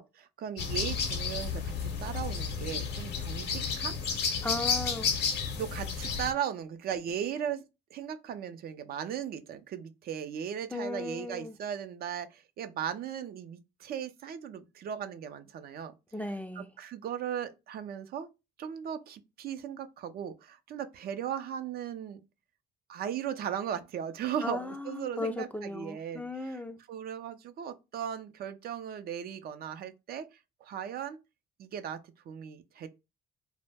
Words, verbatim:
그럼 이게 질문 같이 따라오는 게 좀 아. 정직함도 같이 따라오는 거 그러니까 예의를 생각하면 저는 이게 많은 게 있잖아요. 그 밑에 예의를 차리다 예의가 음. 있어야 된다. 이게 많은 이 밑에 사이드로 들어가는 게 많잖아요. 그러니까 네. 그거를 하면서 좀 더 깊이 생각하고 좀 더 배려하는 아이로 자란 것 같아요 저 아 스스로 그러셨군요. 생각하기에. 음. 그래 가지고 어떤 결정을 내리거나 할 때 '과연 이게 나한테 도움이 될'